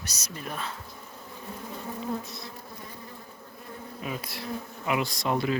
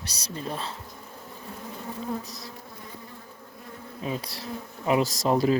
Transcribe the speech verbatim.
Bismillah. Evet. Arız saldırıyor